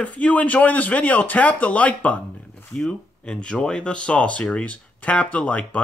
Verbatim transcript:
If you enjoy this video, tap the like button. And if you enjoy the Saw series, tap the like button.